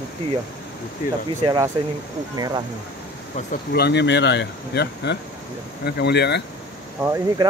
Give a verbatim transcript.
putih ya. Putih tapi lah, saya rasa ini uh, merah nih. Pasta tulangnya merah ya? Hmm. Ya? Hah? Ya. Nah, kamu lihat kan? Oh, ini kenapa?